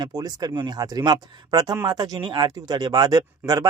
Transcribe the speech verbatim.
police કર્મીઓની હાજરીમાં પ્રથમ માતાજીની આરતી ઉતાર્યા બાદ ગરબા